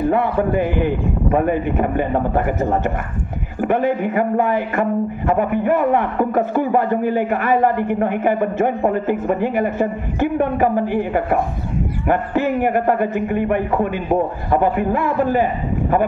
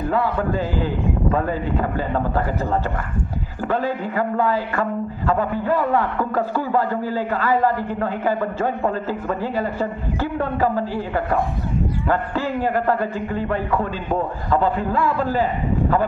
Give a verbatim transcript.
La Balay, Balay become Namataka Jalaja. Balay become like come have a Piola, Kumka school Bajong Lake, Isla, the Kinohika, but joint politics, but young election, Kim don't come and eat a cup. Nothing Yakataka Jinkly by Koninbo, have a Pilaban land.